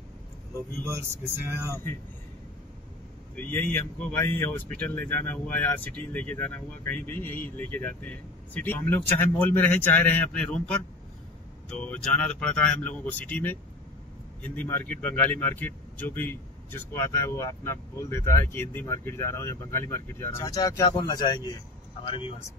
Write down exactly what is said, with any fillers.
Hello viewers, कैसे हैं आप? तो यही हमको भाई हॉस्पिटल ले जाना हुआ या सिटी लेके जाना हुआ, कहीं भी यही लेके जाते हैं सिटी। हम लोग चाहे मॉल में रहे चाहे रहे अपने रूम पर, तो जाना तो पड़ता है हम लोगों को सिटी में। हिंदी मार्केट, बंगाली मार्केट, जो भी जिसको आता है वो अपना बोल देता है कि हिंदी मार्केट जा रहा हूँ या बंगाली मार्केट जा रहा हूँ। चाचा क्या बोलना चाहेंगे हमारे व्यूअर्स?